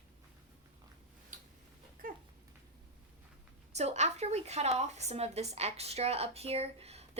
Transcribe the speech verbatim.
Okay. So after we cut off some of this extra up here,